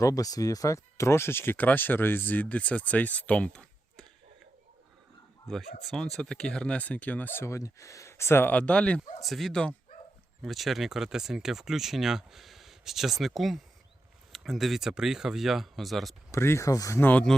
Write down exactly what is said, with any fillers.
робить свій ефект, трошечки краще розійдеться цей стомп. Захід сонця такий гарнесенький у нас сьогодні. Все, а далі це відео, вечірнє коротесеньке включення з часнику. Дивіться, приїхав я, ось зараз, приїхав на одну